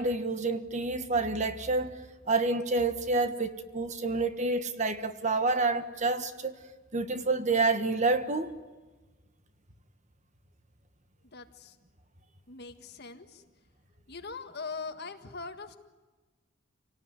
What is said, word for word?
used in teas for relaxation or in cleanser which boost immunity. It's like a flower aren't just beautiful, they are healer too. That's makes sense. You know, uh, I've heard of